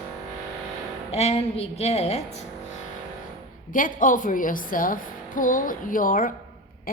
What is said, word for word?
And we get, get over yourself, pull your